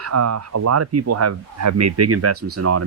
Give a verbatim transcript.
Uh, a lot of people have, have made big investments in automation.